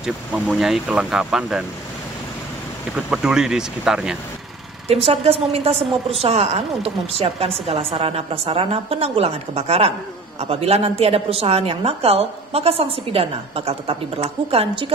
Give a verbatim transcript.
mempunyai kelengkapan dan ikut peduli di sekitarnya. Tim Satgas meminta semua perusahaan untuk mempersiapkan segala sarana prasarana penanggulangan kebakaran. Apabila nanti ada perusahaan yang nakal, maka sanksi pidana bakal tetap diberlakukan jika